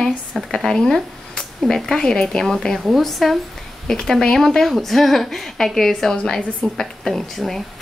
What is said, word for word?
né? Santa Catarina e Beto Carreiro. Aí tem a montanha-russa e aqui também é montanha-russa. É que são os mais, assim, impactantes, né?